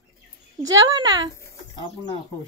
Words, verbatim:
जेवा ना आपण खुश